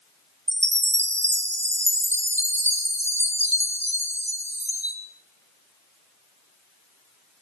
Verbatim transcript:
(no speech)